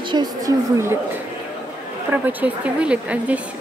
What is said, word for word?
Части вылет. В правой части вылет, а здесь